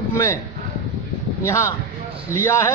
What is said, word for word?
में यहाँ लिया है।